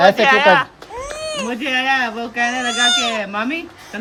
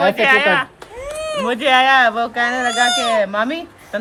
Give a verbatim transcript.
मुझे आया मुझे आया वो कहने लगा कि मामी